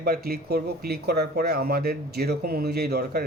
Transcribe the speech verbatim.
একবার ক্লিক করব, ক্লিক করার পরে আমাদের যেরকম অনুযায়ী দরকার